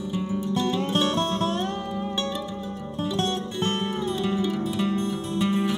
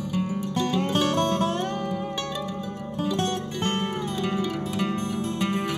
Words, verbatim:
(no speech)